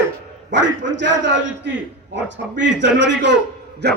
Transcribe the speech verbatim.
हमारी पंचायत राज की और छब्बीस जनवरी को